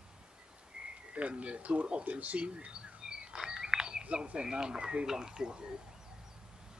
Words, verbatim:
En uh, door op te zien zal zijn naam nog heel lang voortleven.